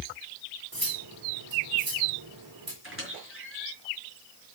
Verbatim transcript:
(no speech)